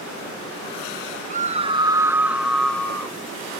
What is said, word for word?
(no speech)